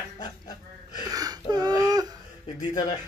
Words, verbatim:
Hindi na